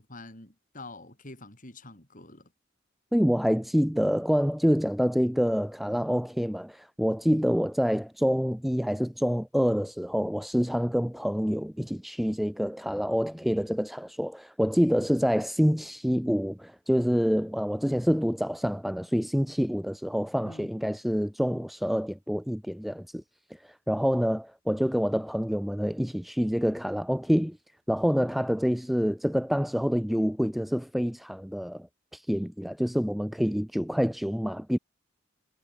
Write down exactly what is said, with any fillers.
欢到 K 房去唱歌了。因为我还记得，关就讲到这个卡拉 OK 嘛，我记得我在中一还是中二的时候，我时常跟朋友一起去这个卡拉 OK 的这个场所。我记得是在星期五，就是呃，我之前是读早上班的，所以星期五的时候放学应该是中午十二点多一点这样子。然后呢，我就跟我的朋友们呢一起去这个卡拉 OK，然后呢，它的这是这个当时候的优惠真的是非常的便宜了，就是我们可以以九块九马币